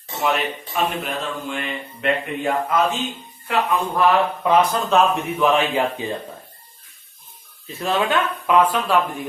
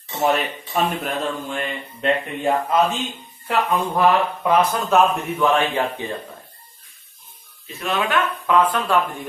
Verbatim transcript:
हमारे अन्य बृहद अणु हैं, बैक्टीरिया आदि का अणुभार प्राशन दाब विधि द्वारा ही ज्ञात किया जाता है। इसके द्वारा बेटा प्राशन दाब विधि